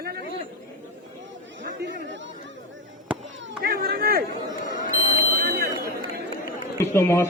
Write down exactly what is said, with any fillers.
মহাশয়